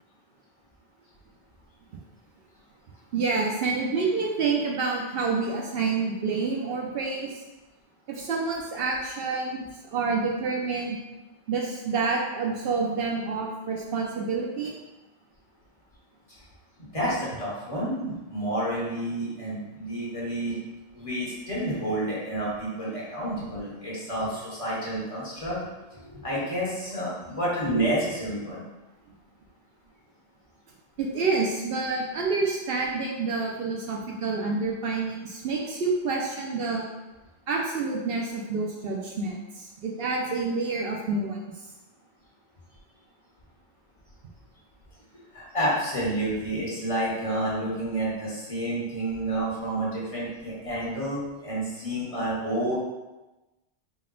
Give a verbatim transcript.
Yes, and it made me think about how we assign blame or praise. If someone's actions are determined, does that absolve them of responsibility? That's a tough one. Morally and legally, we still hold uh, people accountable. It's a societal construct, I guess, uh, but a necessary one. It is, but understanding the philosophical underpinnings makes you question the absoluteness of those judgments. It adds a layer of nuance. Absolutely. It's like uh, looking at the same thing uh, from a different a- angle and seeing a whole